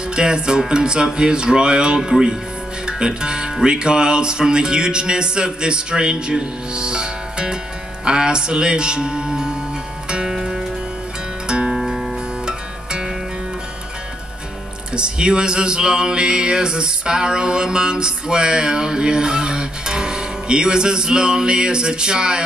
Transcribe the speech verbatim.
Death opens up his royal grief, but recoils from the hugeness of this stranger's isolation. Cause he was as lonely as a sparrow amongst quail, yeah. He was as lonely as a child.